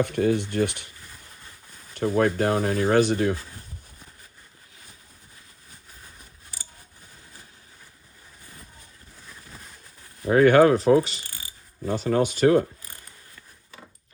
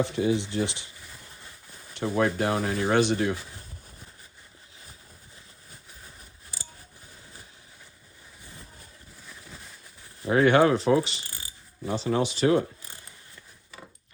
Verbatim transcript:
is just to wipe down any residue. There you have it, folks. Nothing else to it.